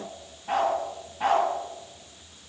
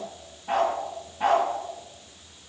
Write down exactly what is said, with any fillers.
(no speech)